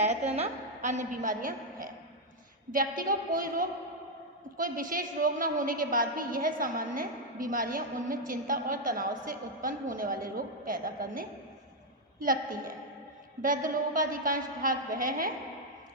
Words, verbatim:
तरह अन्य बीमारियां हैं। व्यक्ति को कोई रोग कोई विशेष रोग न होने के बाद भी यह सामान्य बीमारियां उनमें चिंता और तनाव से उत्पन्न होने वाले रोग पैदा करने लगती है। वृद्ध लोगों का अधिकांश भाग वह है